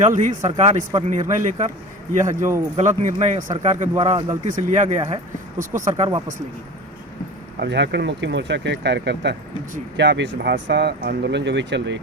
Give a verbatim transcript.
जल्द ही सरकार इस पर निर्णय लेकर यह जो गलत निर्णय सरकार के द्वारा गलती से लिया गया है उसको सरकार वापस लेगी। अब झारखंड मुक्ति मोर्चा के कार्यकर्ता हैं जी, क्या अब इस भाषा आंदोलन जो भी चल रही है